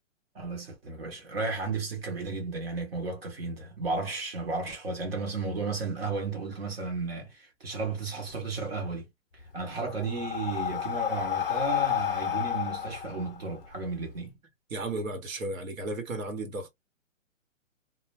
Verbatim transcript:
الله يسلمك يا باشا، رايح عندي في سكه بعيده جدا يعني. موضوع الكافيين ده ما بعرفش ما بعرفش خالص يعني. انت مثلا موضوع مثلا القهوه اللي انت قلت مثلا تشرب، تصحى الصبح تشرب قهوه دي، انا الحركه دي اكيد لو عملتها هيجوني من المستشفى او من الطرق، حاجه من الاثنين. يا عم بعد الشر عليك، على فكره انا عندي الضغط.